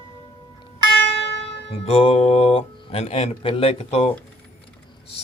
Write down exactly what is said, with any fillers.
do en en pellay ko to